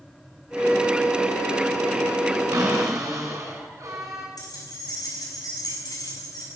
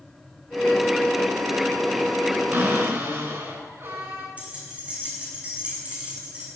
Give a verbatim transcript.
(no speech)